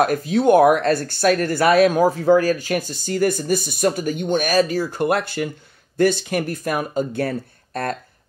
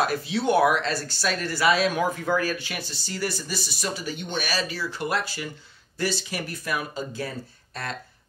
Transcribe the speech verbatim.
If you are as excited as I am, or if you've already had a chance to see this and this is something that you want to add to your collection, this can be found again at